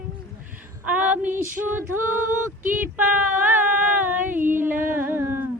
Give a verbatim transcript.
আমি শুধু কি পাইলাম